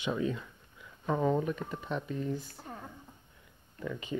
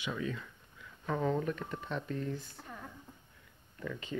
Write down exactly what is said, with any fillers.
Show you. Oh, look at the puppies. They're cute.